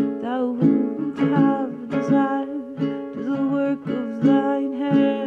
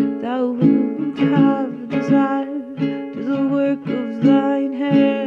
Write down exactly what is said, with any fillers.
thou wilt have desire to the work of thine hand.